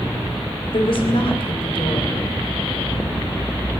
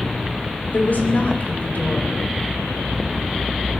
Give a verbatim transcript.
There was a knock at the door.